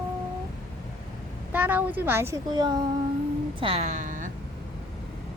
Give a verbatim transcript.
따라오지 마시고요. 자.